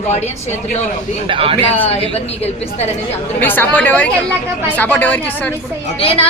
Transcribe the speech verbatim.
Audience చేతిలో ఉంది. ఎవరిని గెలిపిస్తారనేది అందరూ సపోర్ట్ ఎవరికి సపోర్ట్ ఎవరికి ఇస్తారు? నేనా